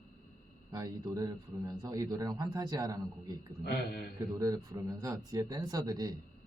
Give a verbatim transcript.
이 노래를 부르면서 이 노래랑 환타지아라는 곡이 있거든요. 네, 네. 그 노래를 부르면서 뒤에 댄서들이